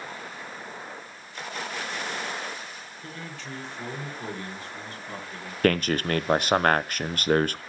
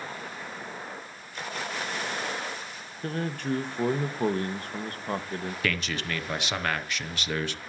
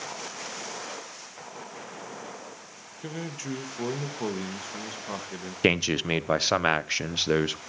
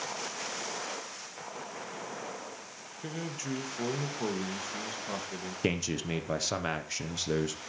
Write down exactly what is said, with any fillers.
Changes made by some actions, those